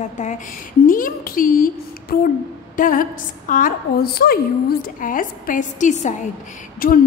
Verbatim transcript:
जाता है। नीम tree products are also used as pesticide. जो